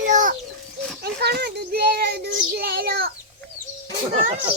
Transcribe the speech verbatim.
Ikaw mo, dudlero, dudlero.